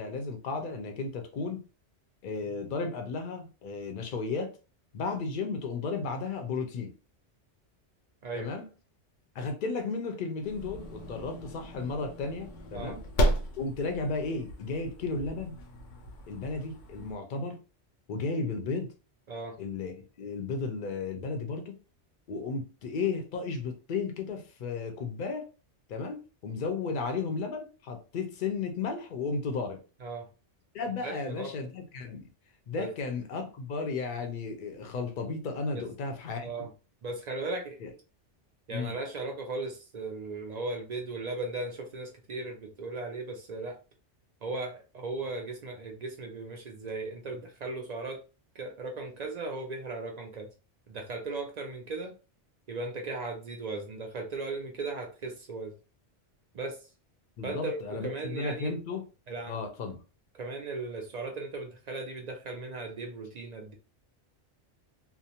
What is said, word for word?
لازم قاعدة انك انت تكون آه، ضارب قبلها آه، نشويات، بعد الجيم تقوم ضارب بعدها بروتين. ايوه. تمام. اخدت لك منه الكلمتين دول واتدربت صح المره الثانيه. تمام. قمت راجع بقى ايه، جايب كيلو اللبن البلدي المعتبر، وجايب البيض اه ال- البيض ال- البلدي برضو، وقمت ايه طاقش بيضتين كده في كوبايه. تمام. ومزود عليهم لبن، حطيت سنه ملح وقمت ضارب. اه ده بقى يا حلو باشا، برضه. ده كان ده بس كان اكبر يعني خلطبيطه انا بس دقتها في حياتي. اه بس خلي بالك، يعني امم ملهاش علاقة خالص اللي هو البيض واللبن ده. أنا شفت ناس كتير بتقول عليه بس لأ. هو هو جسمك الجسم بيبقى ماشي ازاي؟ انت بتدخله سعرات ك- رقم كذا، هو بيحرق رقم كذا. دخلت له أكتر من كده يبقى انت كده هتزيد وزن، دخلت له أقل من كده هتخس وزن. بس فانت بالظبط. انا بس وكمان اللي انا يعني فهمته. الع- اه اتفضل. كمان السعرات اللي انت بتدخلها دي بتدخل منها قد ايه بروتين، قد ايه.